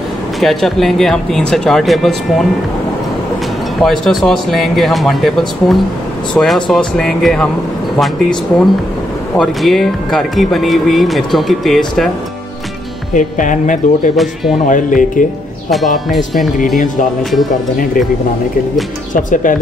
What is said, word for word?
Ketchup लेंगे हम तीन से चार टेबल स्पून, ऑयस्टर सॉस लेंगे हम one table spoon, soya sauce लेंगे हम वन टीस्पून और ये घर की बनी हुई मिर्चों की पेस्ट है। एक पैन में दो टेबल स्पून ऑयल लेके अब आपने इसमें इंग्रेडिएंट्स डालने शुरू कर देने हैं ग्रेवी बनाने के लिए। सबसे पहले